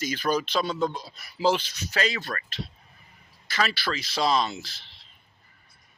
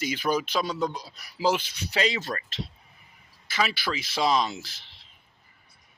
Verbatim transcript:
fifties wrote some of the most favorite country songs